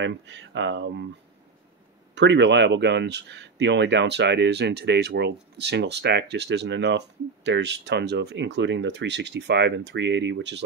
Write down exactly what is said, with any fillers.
Um, pretty reliable guns. The only downside is in today's world, single stack just isn't enough. There's tons of, including the three sixty-five and three eighty, which is like